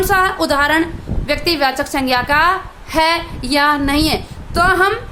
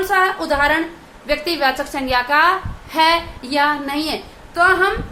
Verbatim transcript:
कौन सा उदाहरण व्यक्तिवाचक संज्ञा का है या नहीं है। तो हम